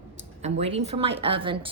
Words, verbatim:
I'm waiting for my oven